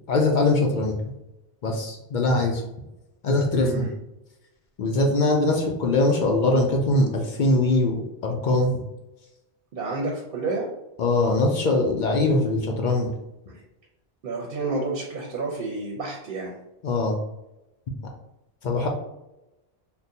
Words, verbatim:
عايز اتعلم شطرنج، بس ده اللي انا عايزه. عايز احترفها، بالذات ان انا عندي ناس في الكليه ما شاء الله رانكاتهم ألفين وي وارقام. ده عندك في الكلية؟ اه، ناس شا- لعيبه في الشطرنج. ده واخدين الموضوع بشكل احترافي بحت يعني. اه، فبحب.